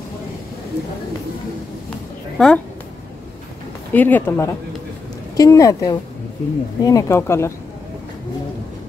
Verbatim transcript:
हाँ ईर गया तुम्हारा किन्ना थे वो ये ने कौ कलर